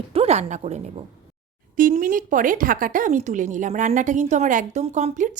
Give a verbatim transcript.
একটু রান্না করে নেব। তিন মিনিট পরে ঢাকাটা আমি তুলে নিলাম। রান্নাটা কিন্তু আমার একদম কমপ্লিট।